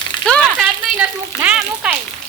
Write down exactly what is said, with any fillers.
તો વરસાદ નહીં નસ મુક ના મુકાય